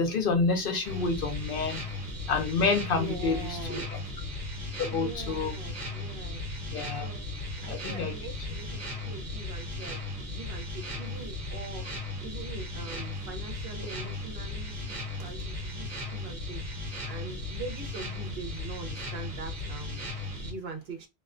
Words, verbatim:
there's this unnecessary weight on men, and men can be very stupid able to, yeah, I think I get you. people give and take, give and take, even in all, even in um financially, emotionally, physically, this give and take. And ladies of these days do not understand that um give and take